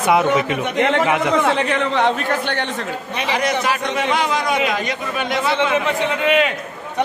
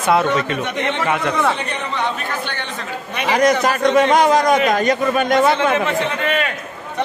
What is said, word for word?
सहा रुपये किलो गाजर विकासला गेलं सगळं. अरे साठ रुपये भाव होता, एक रुपया